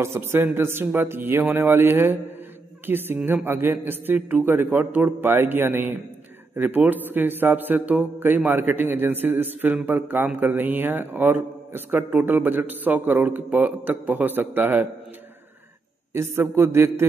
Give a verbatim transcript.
और सबसे इंटरेस्टिंग बात ये होने वाली है कि सिंघम अगेन स्त्री टू का रिकॉर्ड तोड़ पाएगी या नहीं। रिपोर्ट्स के हिसाब से तो कई मार्केटिंग एजेंसीज इस फिल्म पर काम कर रही हैं और इसका टोटल बजट सौ करोड़ तक पहुंच सकता है। इस सब को देखते